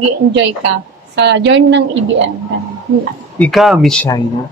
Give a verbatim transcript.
i-enjoy ka sa journey ng E B M. Ikaw, Miss Shaina.